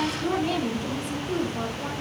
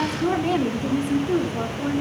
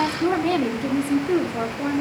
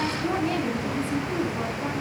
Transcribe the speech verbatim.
As you are really, it is simple for one.